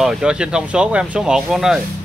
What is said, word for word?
Rồi cho xin thông số của em số một luôn ơi.